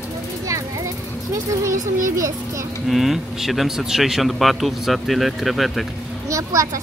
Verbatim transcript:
No widziałam, ale śmieszne, że nie są niebieskie. Mm, siedemset sześćdziesiąt batów za tyle krewetek. Nie opłaca się.